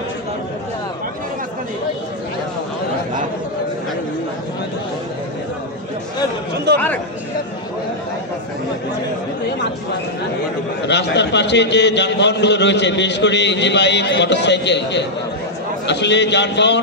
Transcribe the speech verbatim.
রাস্তার পাশে যে যানবাহনগুলো রয়েছে, বিশেষ করে যে বাইক, মোটরসাইকেল, আসলে যানবাহন